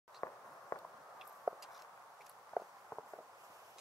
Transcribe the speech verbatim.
(no speech)